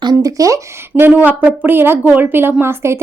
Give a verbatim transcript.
అందుకే నేను అప్పుడప్పుడు ఇలా గోల్డ్ పీల్ ఆఫ్ మాస్క్ అయితే